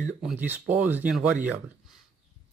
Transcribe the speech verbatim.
on dispose di un variable.